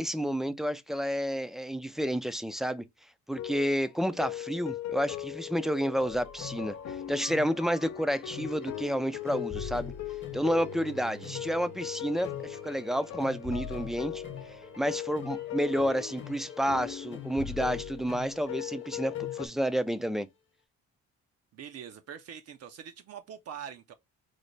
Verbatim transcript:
Nesse momento eu acho que ela é, é indiferente, assim, sabe? Porque como tá frio, eu acho que dificilmente alguém vai usar a piscina. Então acho que seria muito mais decorativa do que realmente pra uso, sabe? Então não é uma prioridade. Se tiver uma piscina, acho que fica legal, fica mais bonito o ambiente. Mas se for melhor, assim, pro espaço, comodidade e tudo mais, talvez sem piscina funcionaria bem também. Beleza, perfeito então. Seria tipo uma pool party, então.